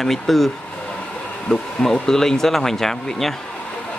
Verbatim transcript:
hai mươi tư, đục mẫu tứ linh rất là hoành tráng quý vị nhé.